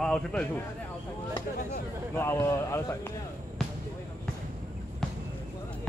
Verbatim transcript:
Our triple is who? No, our other side.